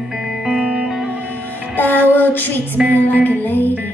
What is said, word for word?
that will treat me like a lady.